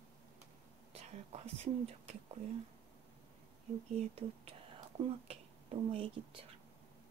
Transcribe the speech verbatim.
잘 컸으면 좋겠고요. 여기에도 조그맣게 너무 애기처럼